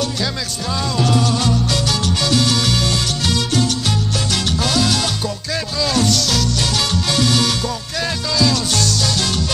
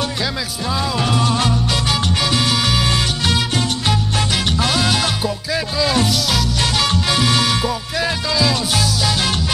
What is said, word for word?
Chemex Power. Coquetos. Coquetos.